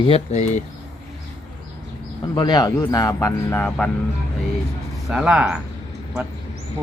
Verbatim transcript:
เฮ็ดไอ้มันบ่แล้วอยู่หน้าบันหน้าบันไอ้ศาลาวัด